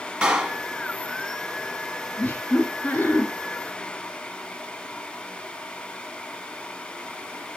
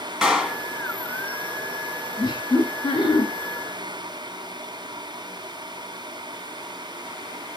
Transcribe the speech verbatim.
(no speech)